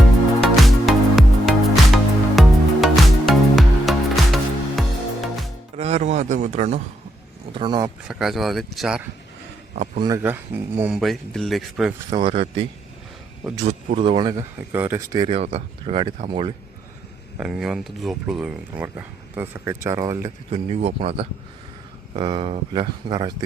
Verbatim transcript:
हर महादेव मित्रांनो मित्रांनो आप सकाळच्या वाजले चार. आपण नाही का मुंबई दिल्ली एक्सप्रेसवरती जोधपूरजवळ नाही का एक रेस्ट एरिया होता, तिथे गाडी थांबवली आणि निवांत झोपलो होतो बरं का. तर सकाळी चार वाजले तिथून निघू आपण आता आपल्या घराची